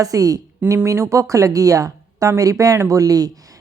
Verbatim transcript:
ਸੀ। ਨਿੰਮੀ ਨੂੰ ਭੁੱਖ ਲੱਗੀ ਆ ਤਾਂ ਮੇਰੀ ਭੈਣ ਬੋਲੀ,